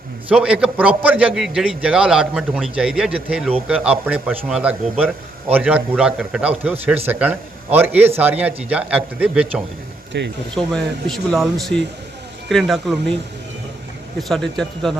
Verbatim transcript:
ਸੋ ਇੱਕ ਪ੍ਰੋਪਰ ਜਿਹੜੀ ਜਗ੍ਹਾ ਅਲਾਟਮੈਂਟ ਹੋਣੀ ਚਾਹੀਦੀ ਹੈ ਜਿੱਥੇ ਲੋਕ ਆਪਣੇ ਪਸ਼ੂਆਂ ਦਾ ਗੋਬਰ ਔਰ ਜਿਹੜਾ ਕੂੜਾ ਕਰਕਟ ਉੱਥੇ ਉਹ ਸਿੱਟ ਸਕਣ ਔਰ ਇਹ ਸਾਰੀਆਂ ਚੀਜ਼ਾਂ ਐਕਟ ਦੇ ਵਿੱਚ ਆਉਂਦੀਆਂ ਠੀਕ। ਸੋ ਮੈਂ ਵਿਸ਼ਵ ਲਾਲ ਮਸੀਹ ਘਰਿੰਡਾ ਕਲੋਨੀ, ਇਹ ਸਾਡੇ ਚਰਚ ਦਾ